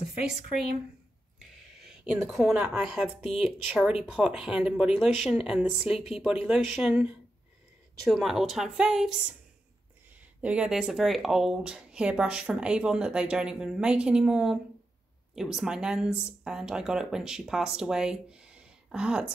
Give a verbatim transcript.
the face cream. In the corner, I have the Charity Pot Hand and Body Lotion and the Sleepy Body Lotion, two of my all-time faves. There we go, there's a very old hairbrush from Avon that they don't even make anymore. It was my nan's and I got it when she passed away. Ah, it's